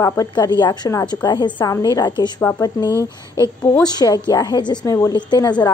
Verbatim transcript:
बापट का रिएक्शन आ चुका है सामने। राकेश बापट ने एक पोस्ट शेयर किया है जिसमें वो लिखते नजर आ